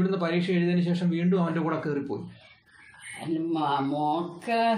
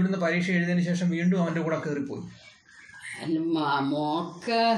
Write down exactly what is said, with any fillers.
ഇവിടുന്ന് പരീക്ഷ എഴുതിയതിനു ശേഷം വീണ്ടും അവന്റെ കൂടെ കയറിപ്പോയി. മോക്ക്